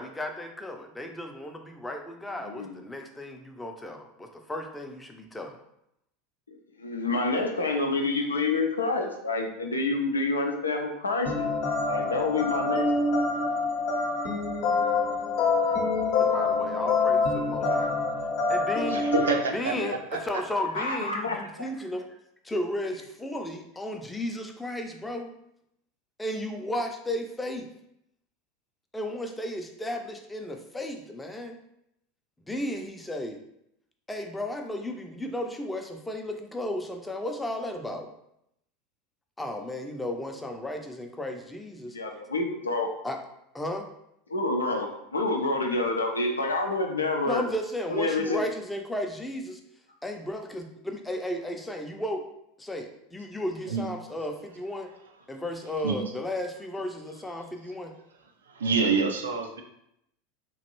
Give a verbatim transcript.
We got that covered. They just want to be right with God. What's the next thing you gonna tell them? What's the first thing you should be telling them? My next thing will be, do you believe in Christ? Like, do you do you understand who Christ is? Like, that will be my next thing. By the way, all praise to the Most High. And then, then, so so then you be teaching them to rest fully on Jesus Christ, bro. And you watch their faith. And once they established in the faith, man, then he say, hey, bro, I know you be, you know that you wear some funny looking clothes sometimes. What's all that about? Oh, man, you know, once I'm righteous in Christ Jesus. Yeah, we were grown. I, huh? We were grown. We were grown together, though. It's like, I would never. No, I'm just saying, once you're righteous in Christ Jesus, hey, brother, because let me, hey, hey, hey, Saint, you woke, Saint, you, you will get Psalms uh, fifty-one and verse, uh, mm-hmm. the last few verses of Psalm fifty-one. Yeah, yeah, Psalms